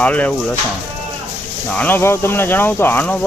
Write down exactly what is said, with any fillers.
આ લેવું લસણ આનો ભાવ તમને જણાવું તો આનો ભાવ